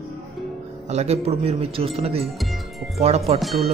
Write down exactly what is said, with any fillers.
అలాగే ఇప్పుడు మీరు మీరు చూస్తున్నది కోడ పట్టులో